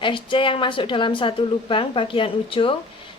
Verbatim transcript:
es ce yang masuk dalam satu lubang bagian ujung.